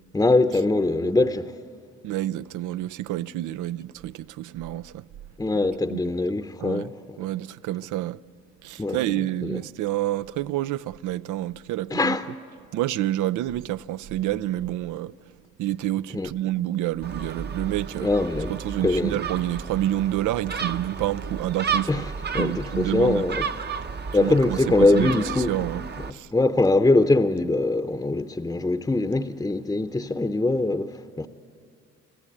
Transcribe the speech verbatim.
Ah oui, tellement le, le Belge. Ouais, exactement. Lui aussi, quand il tue des gens, il dit des trucs et tout. C'est marrant ça. Ouais, tête de Neuil, Ouais, franc. ouais, des trucs comme ça. Ouais, Ouais, franchement, il- c'est mais bien. c'était un très gros jeu Fortnite, hein, en tout cas la communauté. Moi je- j'aurais bien aimé qu'un Français gagne, mais bon, euh, il était au-dessus de tout le Mm. monde, Bouga, le Bouga. Le, le mec euh, Ah, se mais retrouve dans une que- finale pour gagner trois millions de dollars, il ne tremble même pas un, pou- un d'un pouce, hein. ouais, il était trop bien. Demande, euh. Et après, demande donc, tu comment sais, c'est qu'on l'a possible vu, et tout, du c'est coup, sûr, hein. ouais, après, on l'a revu à l'hôtel, on lui dit, bah, en anglais, c'est bien joué et tout. Et le mec, il était, il était, il était serein, il dit, ouais, euh,